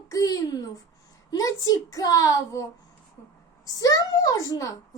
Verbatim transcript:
кинув. Не цікаво. Все можна.